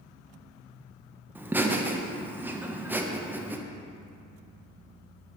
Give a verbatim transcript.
(no speech)